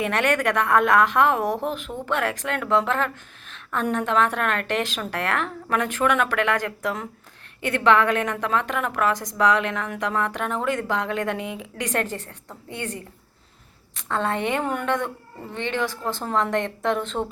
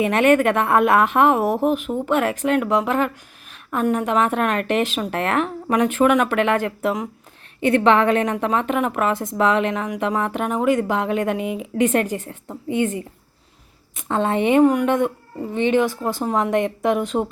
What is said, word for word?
తినలేదు కదా వాళ్ళు ఆహా ఓహో సూపర్ ఎక్సలెంట్ బంపర్ హాట్ అన్నంత మాత్రాన టేస్ట్ ఉంటాయా? మనం చూడనప్పుడు ఎలా చెప్తాం? ఇది బాగలేనంత మాత్రాన, ప్రాసెస్ బాగలేనంత మాత్రాన కూడా ఇది బాగలేదని డిసైడ్ చేసేస్తాం ఈజీగా. అలా ఏం ఉండదు. వీడియోస్ కోసం వంద చెప్తారు, సూపర్